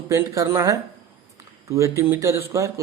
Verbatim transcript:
Paint करना है to eighty metre square.